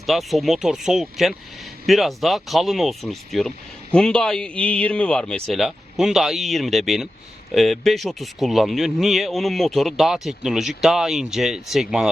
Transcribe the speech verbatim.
daha so motor soğukken biraz daha kalın olsun istiyorum. Hyundai i yirmi var mesela. Hyundai i yirmi de benim. beş otuz kullanılıyor. Niye? Onun motoru daha teknolojik, daha ince segman